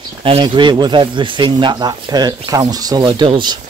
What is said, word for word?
and agree with everything that that councillor does.